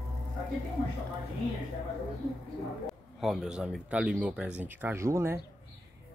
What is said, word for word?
Aqui tem umas tomadinhas, né? Mas eu... Ó, meus amigos, tá ali meu pezinho de caju, né?